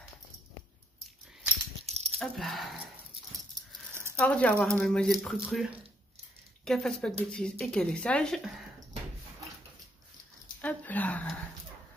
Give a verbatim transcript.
Hop là. Alors, je vais voir à mademoiselle Pru-Pru qu'elle fasse pas de bêtises et qu'elle est sage. Hop là.